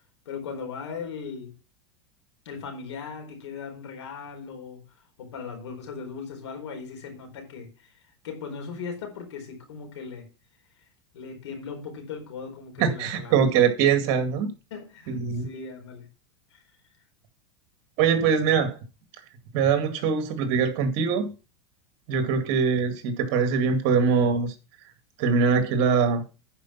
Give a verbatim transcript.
Pero cuando va el, el familiar que quiere dar un regalo o para las bolsas de dulces o algo, ahí sí se nota que, que pues no es su fiesta porque sí como que le, le tiembla un poquito el codo, como que se la Como jalaron. que le piensan, ¿no? Sí, sí, sí. Sí, ándale. Oye, pues mira, me da mucho gusto platicar contigo. Yo creo que si te parece bien podemos terminar aquí la,